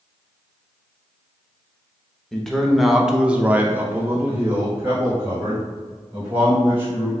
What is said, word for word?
He turned now to his right up a little hill, pebble covered, of one which grew